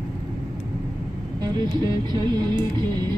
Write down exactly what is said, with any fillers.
चल के